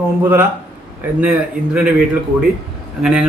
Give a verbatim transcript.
നോമ്പുതറ ഇന്ന് ഇന്ദ്രൻ്റെ വീട്ടിൽ കൂടി അങ്ങനെ